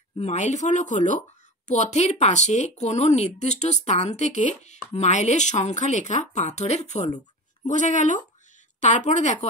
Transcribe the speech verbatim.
Mile ফলক হলো পথের পাশে কোনো নির্দিষ্ট স্থান থেকে মাইলের সংখ্যা লেখা পাথরের ফলক। বোঝা গেল? তারপরে দেখো